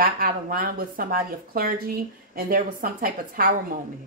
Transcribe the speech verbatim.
got out of line with somebody of clergy and there was some type of tower moment.